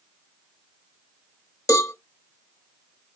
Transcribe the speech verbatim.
(no speech)